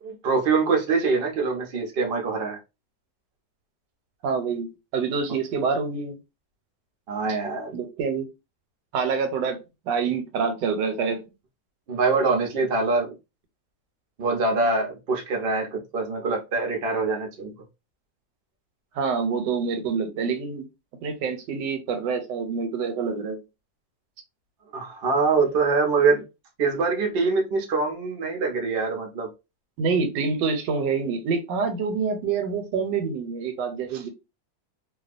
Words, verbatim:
Trophy उनको इसलिए चाहिए ना कि लोग ने सीएसके एमआई को हराया। हाँ भाई, अभी तो सीएसके बाहर हो गई है। हाँ यार, देखते हैं। हालांकि थोड़ा टाइम खराब चल रहा है शायद। भाई बट ऑनेस्टली थाला बहुत ज्यादा पुश कर रहा है खुद को, मेरे को लगता है रिटायर हो जाना चाहिए उनको। हाँ वो तो मेरे को भी लगता है, लेकिन अपने फैंस के लिए कर रहा है शायद, मेरे को तो ऐसा लग रहा है। हाँ वो तो है, मगर इस बार की टीम इतनी स्ट्रांग नहीं लग रही यार, मतलब नहीं टीम तो स्ट्रॉन्ग है ही नहीं, लेकिन आज जो भी है प्लेयर वो फॉर्म में भी नहीं है। एक आध जैसे